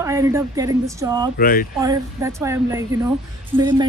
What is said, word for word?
I ended up getting this job. Right. Or that's why I'm like, you know, मेरे